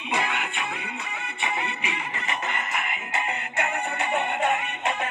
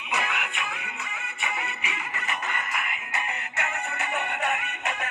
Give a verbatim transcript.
(no speech)